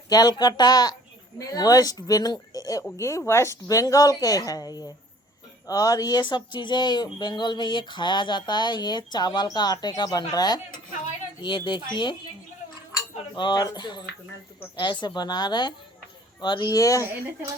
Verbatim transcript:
Calcutta waste waste Bengal के है ये। और ये सब चीज़ें बंगाल में ये खाया जाता है। ये चावल का आटे का बन रहा है, ये देखिए, और ऐसे बना रहे। और ये